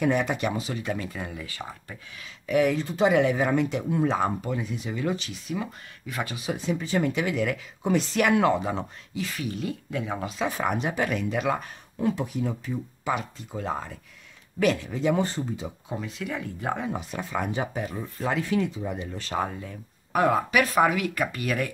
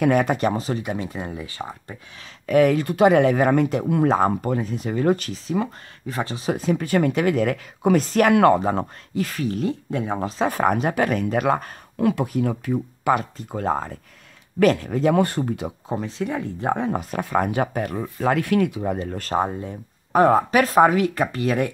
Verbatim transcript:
che noi attacchiamo solitamente nelle sciarpe. Eh, il tutorial è veramente un lampo, nel senso è velocissimo. Vi faccio so semplicemente vedere come si annodano i fili della nostra frangia per renderla un pochino più particolare. Bene, vediamo subito come si realizza la nostra frangia per la rifinitura dello scialle. Allora, per farvi capire